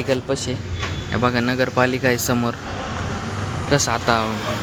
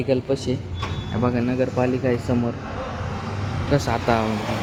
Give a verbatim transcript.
कल्पशे हे बघा नगरपालिका आहे समोर. कसं आता